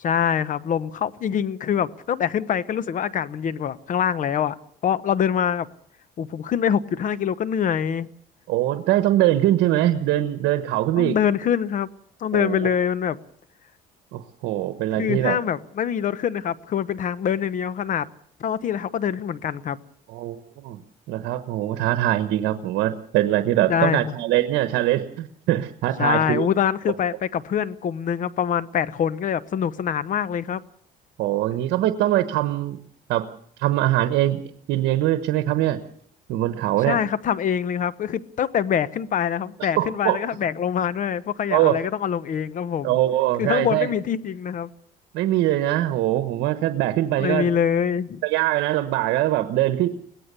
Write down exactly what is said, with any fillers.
ใช่ครับลมเข้าจริงๆคือแบบตั้งแต่ขึ้นไปก็รู้สึกว่าอากาศมันเย็นกว่าข้างล่างแล้วอ่ะเพราะเราเดินมากับโอ้ผมขึ้นไปหกจุดห้ากิโลก็เหนื่อยโอ้ได้ต้องเดินขึ้นใช่ไหมเดินเดินเขาขึ้นไปอีกต้องเดินขึ้นครับต้องโอ้เดินไปเลยมันแบบโอ้โหเป็นอะไรคือที่แบบห้ามแบบไม่มีรถขึ้นนะครับคือมันเป็นทางเดินอย่างเดียวขนาดเจ้าหน้าที่แล้วเขาก็เดินขึ้นเหมือนกันครับโอ้นะครับโอ้โหท้าทายจริงๆครับผมว่าเป็นอะไรที่แบบใช่ต้องการชาเลนจ์เนี่ยชาเลนจ์ท้าใช่ทายชีวิต อูตอนนั้นคือไปไปกับเพื่อนกลุ่มหนึ่งครับประมาณแปดคนก็เลยแบบสนุกสนานมากเลยครับโอ้อย่างนี้ก็ไม่ต้องไปทำแบบทำอาหารเองกินเองด้วยใช่ไหมครับเนี่ยอยู่บนเขาใช่เนี่ยครับทำเองเลยครับก็คือตั้งแต่แบกขึ้นไปนะครับแบกขึ้นไปแล้วก็แบกลงมาด้วยพวกขยะโอ้อะไรก็ต้องเอาลงเองครับผมโอ้คือข้างบนใช่ใช่ไม่มีที่ทิ้งนะครับไม่มีเลยนะโหผมว่าถ้าแบกขึ้นไปนี่ก็ไม่มีเลยก็ยากนะลำบากแล้วแบบเดินขึ้น